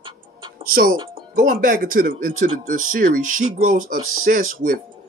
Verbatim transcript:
So going back into the into the, the series, she grows obsessed with